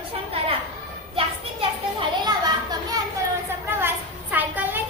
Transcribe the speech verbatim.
करा. जास्तीत जास्त झाडे लावा. कमी अंतरावरचा प्रवास सायकलने